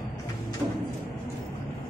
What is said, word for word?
(no speech)